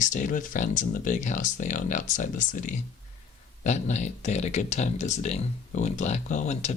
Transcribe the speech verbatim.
He stayed with friends in the big house they owned outside the city. That night, they had a good time visiting, but when Blackwell went to